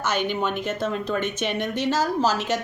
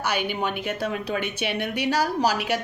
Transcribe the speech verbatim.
ਆਏ ਨੇ ਮੋਨਿਕਾ ਧਵਨ ਤੁਹਾਡੇ ਚੈਨਲ ਦੇ ਨਾਲ। ਮੋਨਿਕਾ